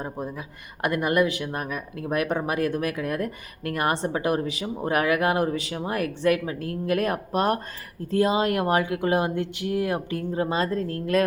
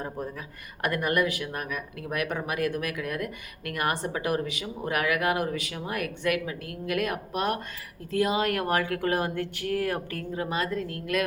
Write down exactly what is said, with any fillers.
வரப்போகுதுங்க. அது நல்ல விஷயந்தாங்க. நீங்கள் பயப்படுற மாதிரி எதுவுமே கிடையாது. நீங்கள் ஆசைப்பட்ட ஒரு விஷயம், ஒரு அழகான ஒரு விஷயமா எக்ஸைட்மெண்ட், நீங்களே அப்பா இதையா என் வாழ்க்கைக்குள்ளே வந்துச்சு அப்படிங்கிற மாதிரி நீங்களே